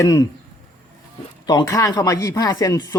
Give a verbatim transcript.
สองข้างเข้ามายี่สิบห้าเซน